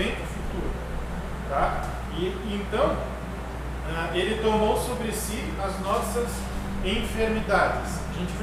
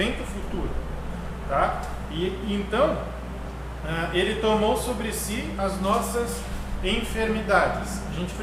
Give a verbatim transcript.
evento futuro, tá? E então ele tomou sobre si as nossas enfermidades. A gente